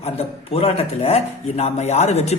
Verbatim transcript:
அந்த போராட்டத்துல நாம யாரு வெற்றி